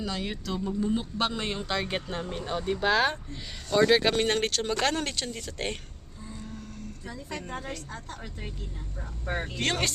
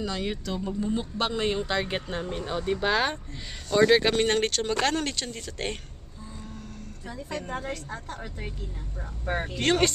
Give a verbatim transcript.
No, YouTube, magmumukbang na yung target namin. O, di ba? Order kami ng lechon. Magkano lechon dito, te? Um, twenty-five dollars ata or thirty na, bro? Per kilo. Yung